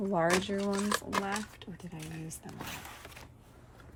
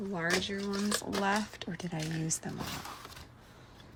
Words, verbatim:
larger ones left, or did I use them all?